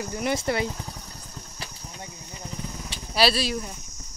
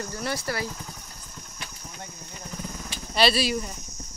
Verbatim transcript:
नमस्ते भाई, as you है।